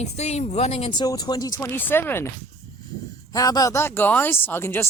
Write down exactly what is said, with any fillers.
theme running until twenty twenty-seven. How about that, guys? I can just